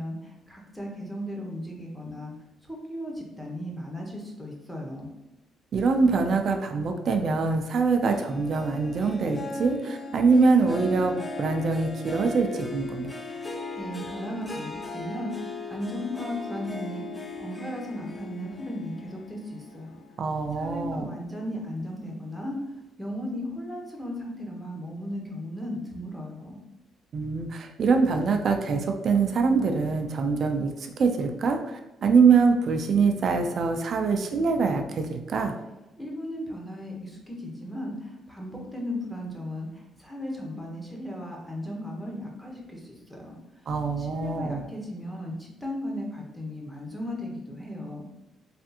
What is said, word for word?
각자 개성대로 움직이거나 소규모 집단이 많아질 수도 있어요. 이런 변화가 반복되면 사회가 점점 안정될지 아니면 오히려 불안정이 길어질지 궁금해. 네, 변화가 반복되면 안정과 불안정이 번갈아서 나타나는 흐름이 계속될 수 있어요. 사회가 어, 완전히 안정되거나 영원히 혼란스러운 상태로만 머무는 경우는 드물어요. 음, 이런 변화가 계속되는 사람들은 점점 익숙해질까? 아니면 불신이 쌓여서 사회 신뢰가 약해질까? 일부는 변화에 익숙해지지만 반복되는 불안정은 사회 전반의 신뢰와 안정감을 약화시킬 수 있어요. 신뢰가 어. 약해지면 집단 간의 갈등이 만성화되기도 해요.